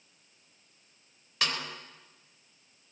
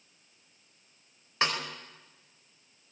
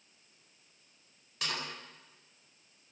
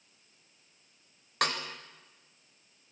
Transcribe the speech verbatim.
(no speech)